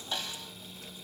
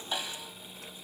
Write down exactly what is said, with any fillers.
(no speech)